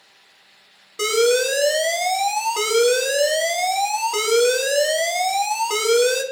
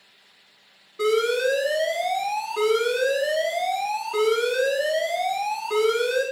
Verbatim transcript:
(no speech)